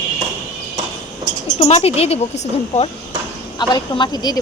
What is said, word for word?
একটু মাটি দিয়ে দেবো কিছুদিন পর, আবার একটু মাটি দিয়ে দেবো।